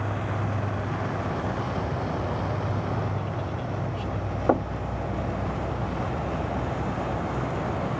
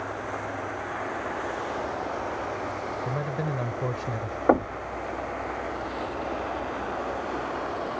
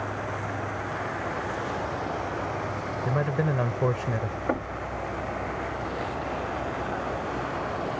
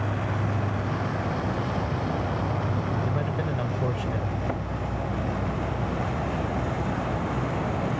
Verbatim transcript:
It might have been an unfortunate